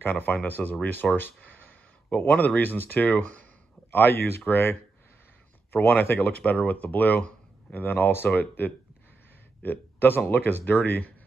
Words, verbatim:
kind of find this as a resource. But one of the reasons too, I use gray. For one, I think it looks better with the blue. And then also it, it, it doesn't look as dirty